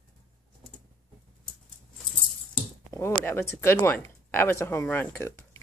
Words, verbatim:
Oh, that was a good one. That was a home run, Coop.